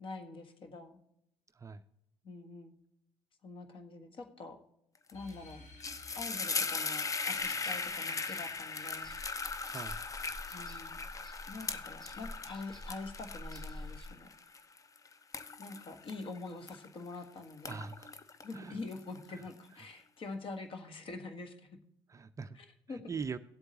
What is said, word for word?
ないんですけど、はい。うんうん。そんな感じで、ちょっと、なんだろう、アイドルとかの握手会とかも好きだったので、はい。うん、なんかこう、なんか愛、愛したくないじゃないですけど、なんかいい思いをさせてもらったので、あいい思いってなんか気持ち悪いかもしれないですけど。いいよ